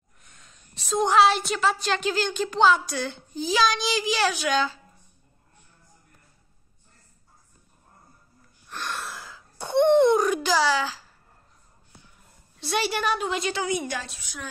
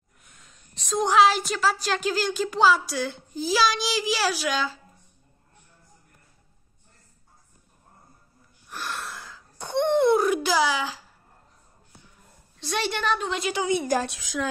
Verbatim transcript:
Słuchajcie, patrzcie, jakie wielkie płaty. Ja nie wierzę. Kurde. Zejdę na dół, będzie to widać przynajmniej.